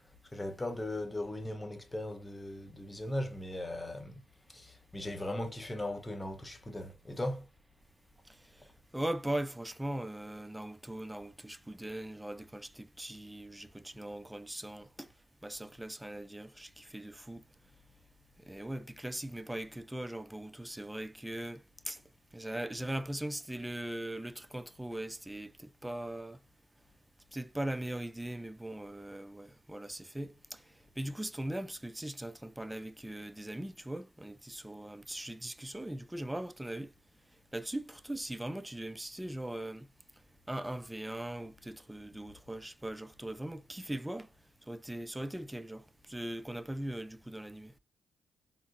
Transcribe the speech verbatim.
parce que j'avais peur de, de ruiner mon expérience de, de visionnage, mais, euh, mais j'avais vraiment kiffé Naruto et Naruto Shippuden. Et toi? Ouais, pareil, franchement, euh, Naruto, Naruto Shippuden, j'ai regardé quand j'étais petit, j'ai continué en grandissant. Masterclass, rien à dire, j'ai kiffé de fou. Et ouais, puis classique, mais pareil que toi, genre Boruto, c'est vrai que j'avais j'avais l'impression que c'était le, le truc en trop, ouais, c'était peut-être pas, c'est peut-être pas la meilleure idée, mais bon, euh, ouais, voilà, c'est fait. Mais du coup, ça tombe bien, parce que tu sais, j'étais en train de parler avec euh, des amis, tu vois, on était sur un petit sujet de discussion, et du coup, j'aimerais avoir ton avis là-dessus. Pour toi, si vraiment tu devais me citer, genre, euh, un un v un, ou peut-être euh, deux ou trois, je sais pas, genre, t'aurais vraiment kiffé voir, ça aurait été, ça aurait été lequel, genre, ce qu'on n'a pas vu euh, du coup dans l'animé.